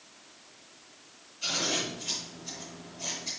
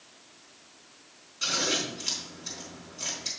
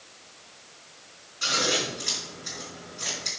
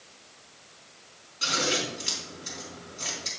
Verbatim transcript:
(no speech)